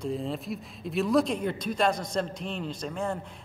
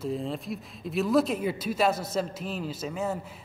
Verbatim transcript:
And if you if you look at your two thousand seventeen, you say, man,